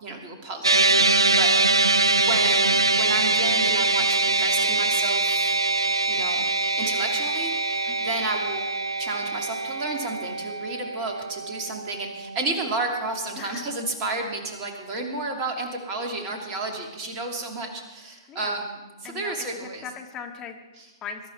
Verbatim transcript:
you know, do a puzzle or something. But when when I'm drained and I want to invest in myself, you know, intellectually, then I will challenge myself to learn something, to read a book, to do something. And, and even Lara Croft sometimes has inspired me to like learn more about anthropology and archaeology because she knows so much. Yeah. Um, so and there are certain ways. Stepping stone to find